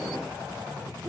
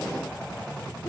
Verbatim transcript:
(no speech)